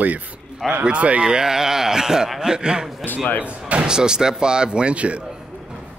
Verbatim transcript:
leave. Right. We'd say, yeah. Right, that, that was, so step five, winch it.